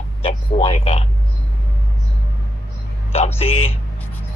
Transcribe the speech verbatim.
จับคู่ให้กันสามสี่